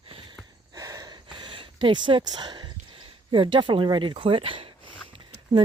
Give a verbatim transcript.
Day six, we are definitely ready to quit.